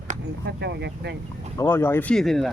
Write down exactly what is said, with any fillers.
เขาเจ้าอยากได้เขาบอกอยากไอ้พี่สินี่แหละ